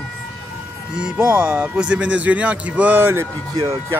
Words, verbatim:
Qui, bon, à cause des Vénézuéliens qui volent et puis qui, euh, qui